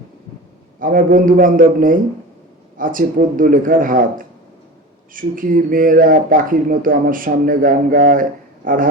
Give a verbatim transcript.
আমার বন্ধু বান্ধব নেই, আছে পদ্য লেখার হাত। সুখী মেয়েরা পাখির মতো আমার সামনে গান গায়, আর